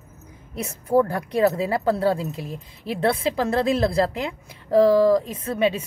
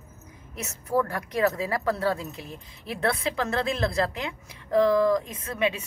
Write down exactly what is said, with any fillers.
इसको ढक के रख देना पंद्रह दिन के लिए। ये दस से पंद्रह दिन लग जाते हैं इस मेडिसिन